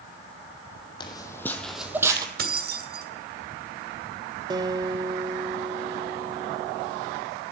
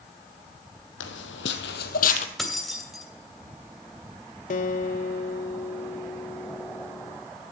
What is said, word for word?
(no speech)